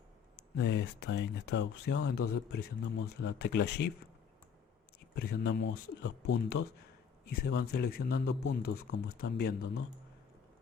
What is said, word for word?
está en esta opción. Entonces presionamos la tecla Shift y presionamos los puntos y se van seleccionando puntos, como están viendo, ¿no?